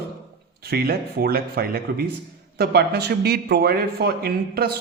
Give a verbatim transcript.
three lakh, four lakh, five lakh rupees. The partnership deed provided for interest